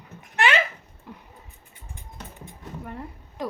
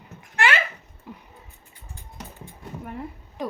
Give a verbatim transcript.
Mana? Tuh.